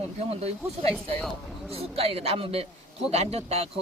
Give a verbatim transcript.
병원도 호수가 있어요. 호수가에 나무 거기 앉았다.